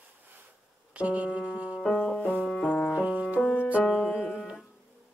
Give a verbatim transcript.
希望一つ